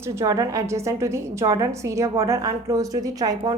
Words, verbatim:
Jordan adjacent to the Jordan-Syria border and close to the Tripoli